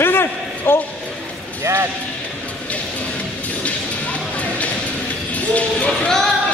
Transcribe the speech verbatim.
Finish! Oh! Yan!